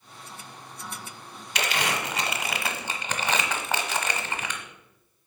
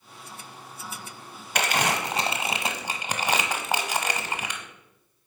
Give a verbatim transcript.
(no speech)